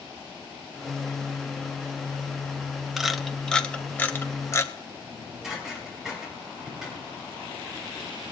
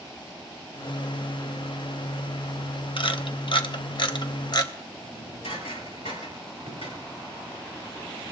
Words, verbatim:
(no speech)